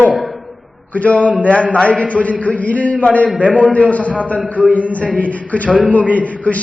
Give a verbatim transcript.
그저 나에게 주어진 그 일만에 매몰되어서 살았던 그 인생이, 그 젊음이, 그